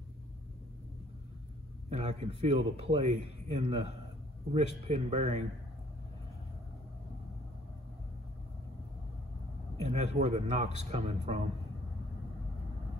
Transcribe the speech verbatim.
And I can feel the play in the wrist pin bearing. And that's where the knock's coming from.